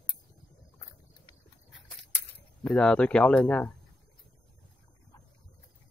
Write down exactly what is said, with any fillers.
Bây giờ tôi kéo lên nhá.